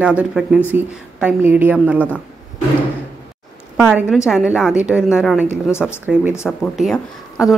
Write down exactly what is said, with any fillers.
അതൊരു pregnancy time lead ചെയ്യാം എന്നുള്ളതാണ്. അപ്പോൾ ആരെങ്കിലും ചാനൽ ആദ്യമായിട്ട് വരുന്നവരാണെങ്കിൽ ഒന്ന് സബ്സ്ക്രൈബ് ചെയ്ത് സപ്പോർട്ട് ചെയ്യുക. അതുപോലെ